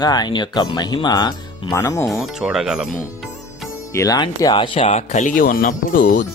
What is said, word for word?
ఆయన యొక్క మహిమ మనము చూడగలము. ఇలాంటి ఆశ కలిగి ఉన్నప్పుడు